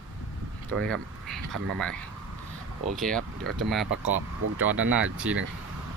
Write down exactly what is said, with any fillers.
ตัวนี้ครับพันมาใหม่โอเคครับเดี๋ยวจะมาประกอบวงจรด้านหน้าอีกทีหนึ่ง